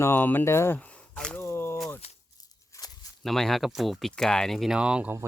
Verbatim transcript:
นอมันเด้อเอาโลดน้ำไม้ฮักกระปูปีกไก่นี่พี่น้องของ